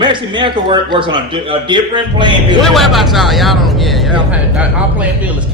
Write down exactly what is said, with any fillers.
Maxi America work, works on a, a different playing field. We worry about y'all. Y'all don't, yeah, y'all, our playing field is